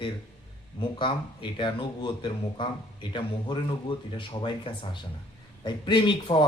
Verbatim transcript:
এর মোকাম, এটা নবুয়তের মোকাম, এটা মোহরে নবুয়ত, এটা সবাই কাছে আসে না। তাই প্রেমিক পাওয়া